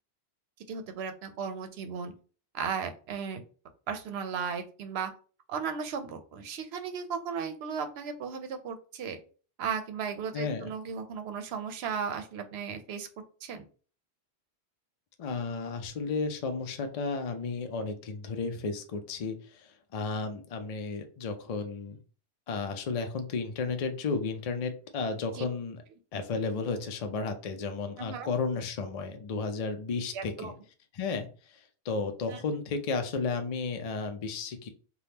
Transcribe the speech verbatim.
সেটি হতে পারে আপনার কর্মজীবন, আ এ পার্সোনাল লাইফ কিংবা অন্যান্য সম্পর্ক। সেখানে কি কখনো এগুলো আপনাকে প্রভাবিত করছে? আ কিংবা এগুলোতে হ্যাঁ। জন্য কি কখনো কোনো সমস্যা আসলে আপনি ফেস করছেন? আ আসলে সমস্যাটা আমি অনেকদিন ধরেই ফেস করছি। আম আমি যখন আ আসলে এখন তো ইন্টারনেটের যুগ। ইন্টারনেট আ জি। যখন এভেইলেবল হয়েছে সবার হাতে যেমন হু, আ হু। করোনার সময় দুই হাজার বিশ জি, থেকে, একদম। হ্যাঁ? তো হুম। তখন থেকে আসলে আমি আ বেশ চিকি